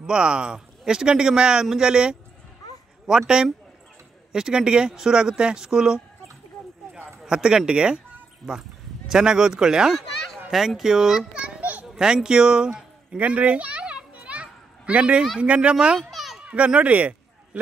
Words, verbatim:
ಬಾ ಎಷ್ಟು ಗಂಟೆಗೆ ಮ್ಯಾ ಮುಂಜಾನೆ ವಾಟ್ ಟೈಮ್ ಎಷ್ಟು ಗಂಟೆಗೆ ಶುರು ಆಗುತ್ತೆ ಸ್ಕೂಲು? ಹತ್ತು ಗಂಟೆಗೆ ಬಾ, ಚೆನ್ನಾಗಿ ಓದ್ಕೊಳ್ಳಿ. ಹಾಂ, ಥ್ಯಾಂಕ್ ಯು ಥ್ಯಾಂಕ್ ಯು. ಹಿಂಗನ್ರಿ ಹಿಂಗನ್ರಿ ಹಿಂಗನ್ರಿ ಅಮ್ಮ, ಹಿಂಗ ನೋಡ್ರಿ.